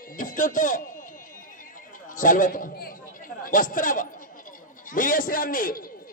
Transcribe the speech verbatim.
గిఫ్ట్తో శాలువాతో వస్త్ర బిఎస్ గారిని